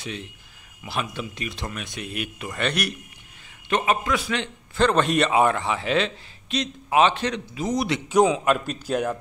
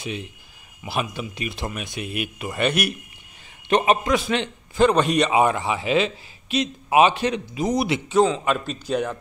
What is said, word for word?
से महानतम तीर्थों में से एक तो है ही। तो अब प्रश्न फिर वही आ रहा है कि आखिर दूध क्यों अर्पित किया जाता है।